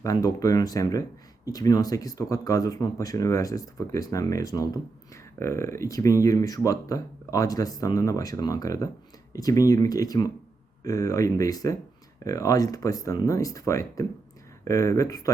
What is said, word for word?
Ben Doktor Yunus Emre. iki bin on sekiz Tokat Gazi Osman Paşa Üniversitesi Tıp Fakültesinden mezun oldum. iki bin yirmi Şubat'ta acil asistanlığına başladım Ankara'da. iki bin yirmi iki Ekim ayında ise acil tıp asistanlığından istifa ettim. Ve TUS'ta